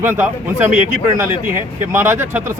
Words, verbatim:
था, उनसे हमें एक ही प्रेरणा लेती है कि महाराजा छत्रसाल